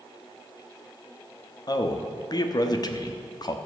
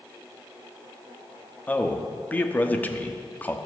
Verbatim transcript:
Oh, be a brother to me, called